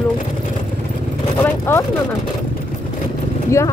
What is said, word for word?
luôn. Có bán ớt nữa nè. Dưa